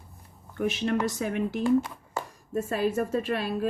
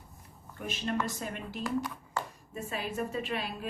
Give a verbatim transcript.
Question number seventeen. The sides of the triangle